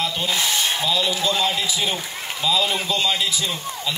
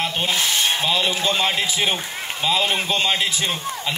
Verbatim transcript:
బావులు ఇంకో మాట ఇచ్చిరు బావులు ఇంకో మాట ఇచ్చిరు